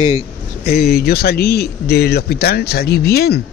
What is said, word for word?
Eh, eh, yo salí del hospital, salí bien.